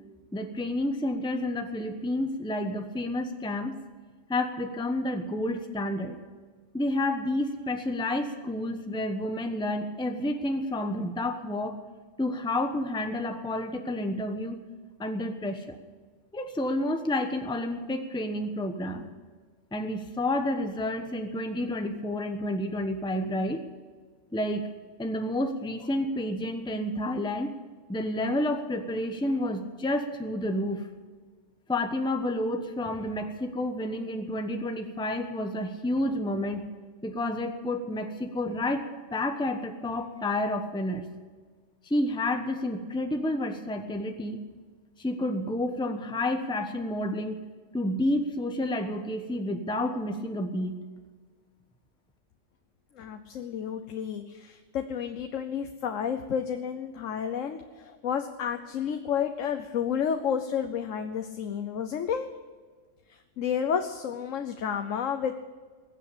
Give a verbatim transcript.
The training centers in the Philippines, like the famous camps, have become the gold standard. They have these specialized schools where women learn everything from the duck walk to how to handle a political interview under pressure. It's almost like an Olympic training program. And we saw the results in twenty twenty-four and twenty twenty-five, right? Like in the most recent pageant in Thailand, the level of preparation was just through the roof. Fatima Baloch from the Mexico winning in twenty twenty-five was a huge moment because it put Mexico right back at the top tier of winners. She had this incredible versatility. She could go from high fashion modeling to deep social advocacy without missing a beat. Absolutely. The twenty twenty-five pageant in Thailand was actually quite a roller coaster behind the scene, wasn't it? There was so much drama with